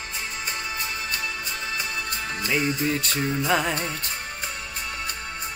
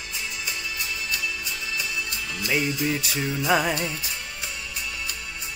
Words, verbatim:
Maybe tonight